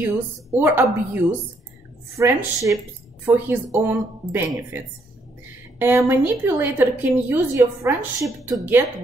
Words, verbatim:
use or abuse friendships for his own benefits. A manipulator can use your friendship to get